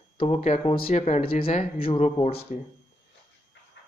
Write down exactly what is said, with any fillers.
तो वो क्या कौन सी अपेंडिसेस है यूरोपोड्स की।